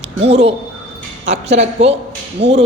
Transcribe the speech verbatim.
ಮೂರು ಅಕ್ಷರಕ್ಕೂ ಮೂರು